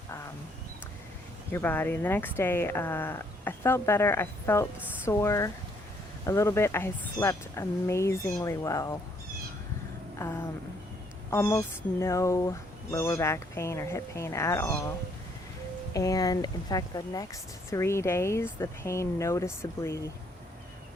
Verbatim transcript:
um, your body. And the next day, uh, I felt better. I felt sore a little bit. I had slept amazingly well. Um, almost no lower back pain or hip pain at all. And in fact, the next three days, the pain noticeably